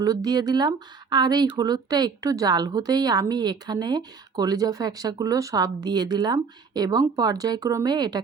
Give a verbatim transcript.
হলুদ দিয়ে দিলাম। আর এই হলুদটা একটু জাল হতেই আমি এখানে কলিজা ফ্যাকসাগুলো সব দিয়ে দিলাম এবং পর্যায়ক্রমে এটা